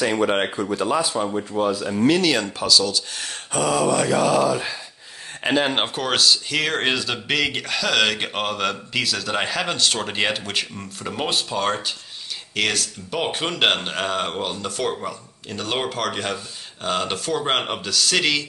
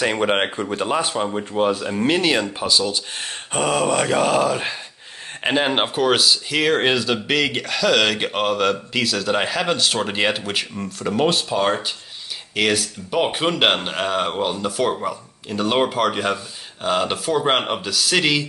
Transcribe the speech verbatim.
same way that I could with the last one, which was a minion puzzles. Oh my god. And then, of course, here is the big hug of uh, pieces that I haven't sorted yet, which, for the most part, is bakgrunden. Uh, well, in the for well, in the lower part, you have uh, the foreground of the city,